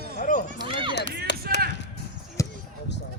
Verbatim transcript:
Молодец.